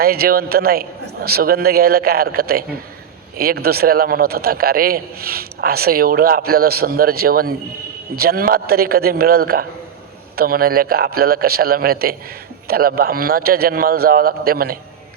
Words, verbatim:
नाही जिवंत नाही, सुगंध घ्यायला काय हरकत आहे. एक दुसऱ्याला म्हणत होता का रे असं एवढं आपल्याला सुंदर जेवण जन्मात तरी कधी मिळेल का. तर म्हणाले का आपल्याला कशाला मिळते, त्याला बामणाच्या जन्माला जावं लागते म्हणे.